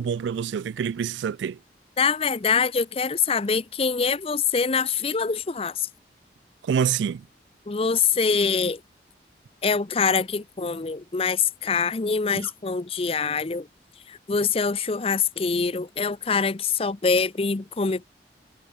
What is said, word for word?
bom para você? O que é que ele precisa ter? Na verdade, eu quero saber quem é você na fila do churrasco. Como assim? Você é o cara que come mais carne, mais pão de alho. Você é o churrasqueiro, é o cara que só bebe, come